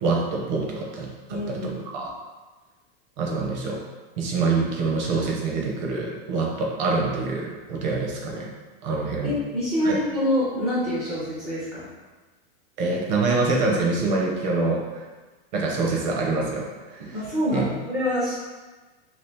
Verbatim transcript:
ワットポーとかあったり、あったりとか、あとなんでしょう、三島由紀夫の小説に出てくるワットアルンっていうお寺ですかね。あの辺。え、三島由紀夫のなんていう小説ですか？えー、名前忘れたんですけど、三島由紀夫のなんか小説ありますよ。あ、そうなんだ。これは